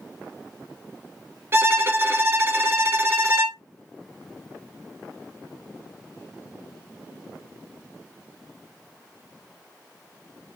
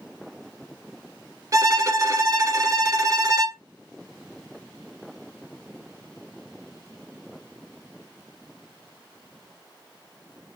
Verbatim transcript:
(no speech)